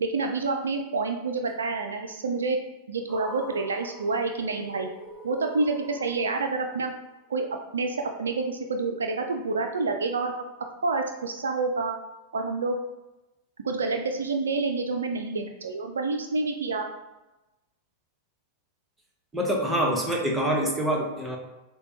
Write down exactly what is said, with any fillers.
लेकिन अभी जो आपने पॉइंट मुझे बताया है ना, इससे मुझे ये थोड़ा बहुत रियलाइज हुआ है कि नहीं भाई, वो तो अपनी जगह पे सही है यार। अगर अपना कोई अपने से अपने को किसी को दूर करेगा तो बुरा तो लगेगा, और ऑफकोर्स गुस्सा होगा, और हम लोग कुछ गलत डिसीजन ले लेंगे जो हमें नहीं लेना चाहिए, और वही उसने भी किया। मतलब हाँ, उसमें एक और इसके बाद अ